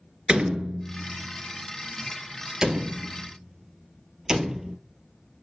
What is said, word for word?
(no speech)